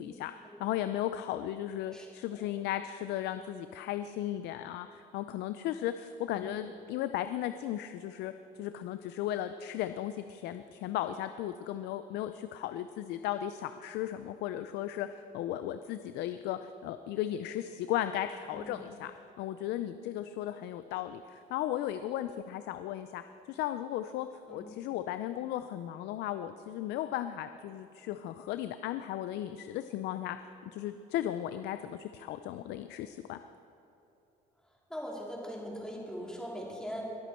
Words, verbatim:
一下，然后也没有考虑就是是不是应该吃的让自己开心一点啊，然后可能确实我感觉因为白天的进食就是就是可能只是为了吃点东西填填饱一下肚子，更没有没有去考虑自己到底想吃什么，或者说是呃我我自己的一个呃一个饮食习惯该调整一下。嗯，我觉得你这个说的很有道理。然后我有一个问题还想问一下，就像如果说我其实我白天工作很忙的话，我其实没有办法就是去很合理的安排我的饮食的情况下，就是这种我应该怎么去调整我的饮食习惯？那我觉得可以，你可以比如说每天